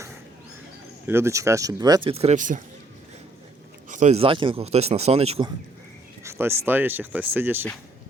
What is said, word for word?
Люди чекають, щоб бювет відкрився. Хтось в затінку, хтось на сонечку, хтось стоячи, хтось сидячи.